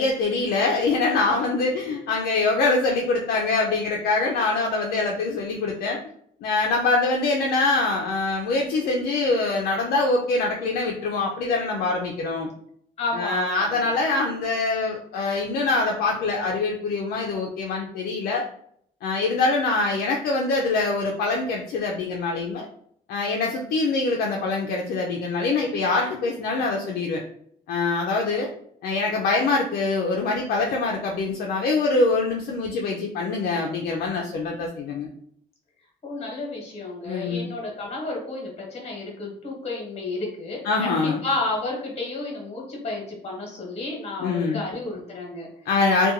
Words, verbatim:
தெரியல. ஏன்னா நான் வந்து அங்க யோகால சொல்லிக் குடுத்தாங்க அப்படிங்கிறதுக்காக நானும் அத வந்து எல்லாத்துக்கும் சொல்லிக் குடுத்தேன். அ நம்ம அத வந்து என்னன்னா, அ முயற்சி செஞ்சு நடந்தா ஓகே, நடக்கலைன்னா விட்டுருவோம். அப்படிதானே நம்ம ஆரம்பிக்கிறோம். அ ஆமா. அதனால அந்த அ இன்னும் நான் அத பார்க்கல. அறிவியல் பூர்வமா இது ஓகேவான்னு தெரியல. அ இருந்தாலும் நான் எனக்கு வந்து அதுல ஒரு பலன் கிடைச்சது அப்படிங்கிறனாலயுமே, அ என்ன சுத்தி இருந்தவங்களுக்கு அந்த பலன் கிடைச்சது அப்படிங்கிறனாலயும், நான் இப்ப யார்ட்ட பேசினாலும் நான் அத சொல்லிருவேன். அ அதாவது அ எனக்கு பயமா இருக்கு, ஒரு மாரி பதட்டமா இருக்கு அப்படின்னு சொன்னாவே, ஒரு 1 நிமிஷம் மூச்சு பயிற்சி பண்ணுங்க அப்படிங்கிற மாரி நான் சொல்லத்தான் செய்வேங்க. ஓ! நல்ல விஷயங்க. ம். என்னோட கணவருக்கும் இந்த பிரச்சனை இருக்கு. தூக்க இன்மை இருக்கு. ஆஹா. கண்டிப்பா அவர்கிட்டயும் இந்த மூச்சு பயிற்சி பண்ண சொல்லி நான் அவருக்கு ம். அறிவுறுத்துறேங்க. அ